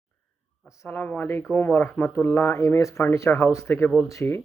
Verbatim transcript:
আসসালামু আলাইকুম ওয়া রাহমাতুল্লাহ। এম এস ফার্নিচার হাউস থেকে বলছি।